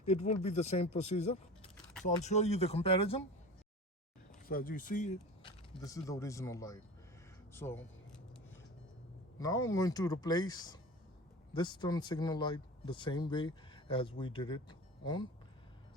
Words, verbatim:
it will be the same procedure. So I'll show you the comparison. So as you see, this is the original light. So now I'm going to replace this turn signal light the same way as we did it on